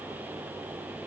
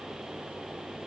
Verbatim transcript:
(no speech)